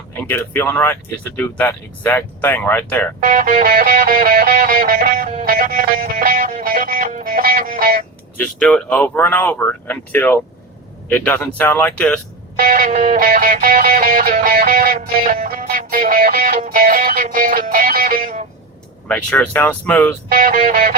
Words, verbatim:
and get it feeling right is to do that exact thing right there. Just do it over and over until it doesn't sound like this. Make sure it sounds smooth.